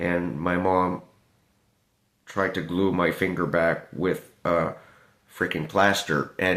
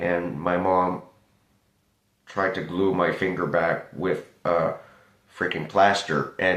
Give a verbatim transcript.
and my mom tried to glue my finger back with uh, freaking plaster, and